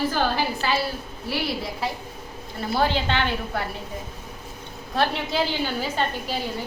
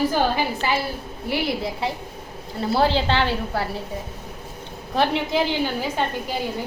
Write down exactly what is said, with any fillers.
જો હે સાલ લીલી દેખાય અને મોરિયા તો આવે રૂપાર નીકળે ઘરનું કેરીનું વેસાતી કેરીનું